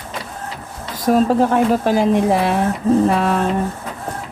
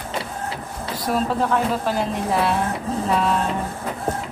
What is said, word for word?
So, ang pagkakaiba pala nila ng